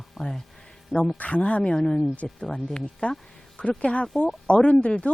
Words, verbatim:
네. 너무 강하면은 이제 또 안 되니까 그렇게 하고 어른들도